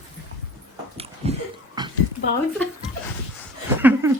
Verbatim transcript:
भाऊ